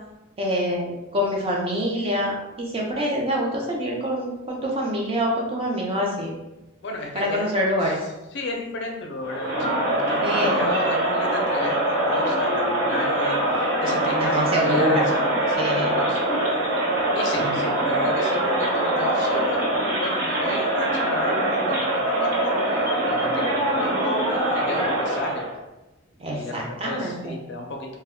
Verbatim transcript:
eh, con mi familia y siempre da gusto salir con, con tu familia o con tus amigos así, Bueno, es que para es, conocer lugares. sí, es diferente luego, ¿verdad? El hecho de estar con Sí, familia es completamente distinto, ¿verdad? Es, te sentís más inseguro, inseguro, sí, sí. Y sí, sí, la verdad que sí, porque como te decía, bueno, me voy a explorar un poco más de Ecuador, realmente Ecuador es muy bonito, hay que dar un pasaje y ya después sí, exactamente. te da un poquito